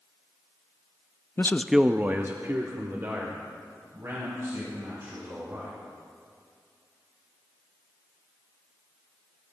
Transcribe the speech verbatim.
Missus Gilroy has appeared from the diary. Ran up to see if the master was all right.